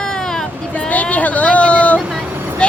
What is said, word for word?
Baby, hello.